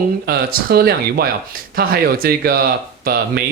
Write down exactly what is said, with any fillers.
呃车辆以外哦，它还有这个呃煤